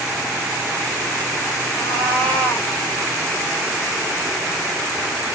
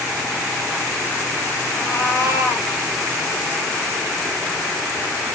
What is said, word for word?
(no speech)